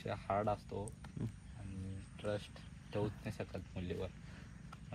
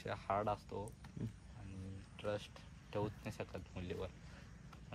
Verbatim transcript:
Hard असतो आणि trust ठेवूच नाही शकत मुलीवर.